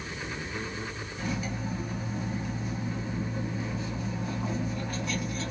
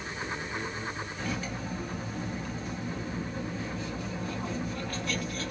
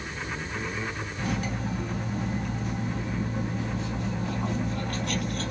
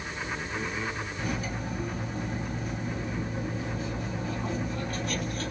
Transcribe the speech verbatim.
(no speech)